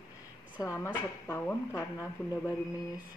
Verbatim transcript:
selama satu tahun karena Bunda baru menyusui